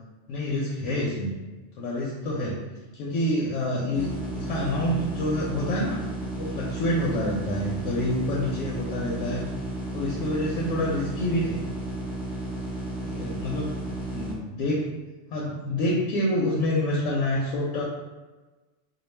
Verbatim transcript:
नहीं रिस्क है इसमें, थोड़ा रिस्क तो है क्योंकि अ, इ इसका अमाउंट जो है होता है ना, वो फ्लक्चुएट होता रहता है, कभी ऊपर-नीचे होता रहता है, तो इसकी वजह से थोड़ा रिस्की भी मतलब उम, देख हाँ, देख के वो उसमें इन्वेस्ट करना है शॉर्ट टर्म